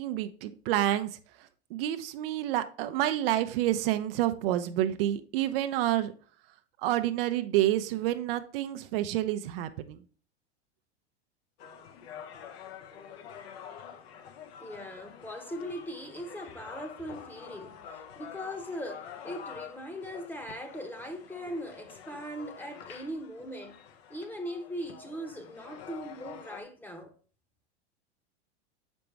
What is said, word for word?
big plans gives me li- uh, my life a sense of possibility, even our ordinary days when nothing special is happening. Yeah, possibility is a powerful feeling because uh, it reminds us that life can expand at any moment, even if we choose not to move right now.